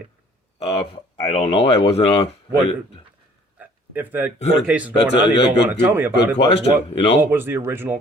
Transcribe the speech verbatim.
Uh, I don't know. I wasn't a... What, I, if that court case is going on, you don't want to tell me about it. Good question, you know? What was the original